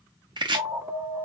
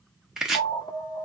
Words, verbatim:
(no speech)